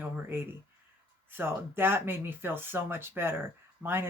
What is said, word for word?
over eighty. So that made me feel so much better. Mine is